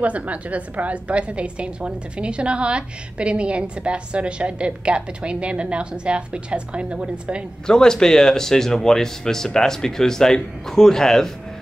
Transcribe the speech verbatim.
It wasn't much of a surprise. Both of these teams wanted to finish on a high, but in the end, Sebastian sort of showed the gap between them and Melton South, which has claimed the wooden spoon. It could almost be a season of what ifs for Sebastian, because they could have